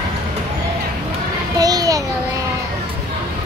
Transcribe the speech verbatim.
トイレがね